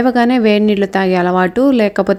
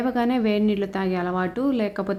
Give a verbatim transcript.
లేవగానే వేడి నీళ్ళు తాగే అలవాటు లేకపోతే